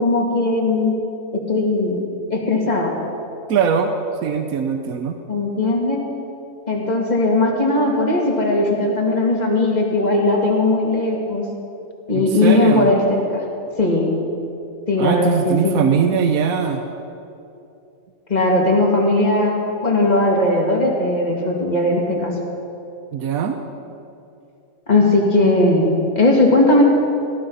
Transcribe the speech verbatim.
como que estoy estresada. Claro, sí, entiendo, entiendo. ¿Entiendes? Entonces, más que nada por eso, para visitar también a mi familia, que igual la tengo muy lejos, ¿En y, y no poder serio? cerca. Sí, sí, la Ah, verdad es entonces que tenés sí. familia ya. Claro, tengo familia, bueno, en los alrededores de, de Frutillar en este caso. ¿Ya? Así que eso, y cuéntame.